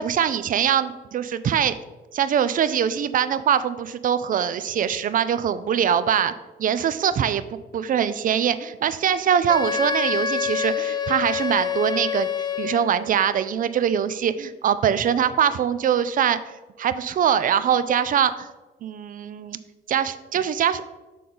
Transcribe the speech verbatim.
不像以前一样，就是太像这种设计游戏一般的画风不是都很写实吗？就很无聊吧，颜色色彩也不不是很鲜艳。而现在像像我说那个游戏，其实它还是蛮多那个女生玩家的，因为这个游戏呃本身它画风就算还不错，然后加上嗯加就是加上